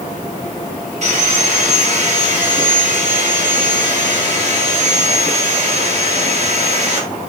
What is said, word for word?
(no speech)